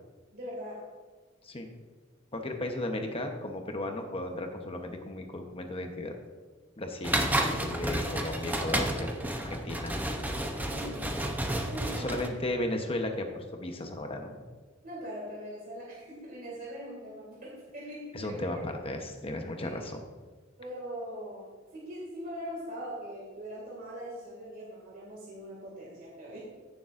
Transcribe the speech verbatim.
De verdad. Sí. Cualquier país de América, como peruano, puedo entrar con solamente con mi documento de identidad. Brasil, Perú, Colombia, Ecuador, Argentina. Solamente Venezuela que ha puesto visas ahora, ¿no? No, claro, pero Venezuela, Venezuela es un tema aparte. Es un tema aparte, es- tienes mucha razón. Pero sí que sí me hubiera gustado que, que hubieran tomado la decisión de unirnos. Habríamos sido una potencia, creo yo.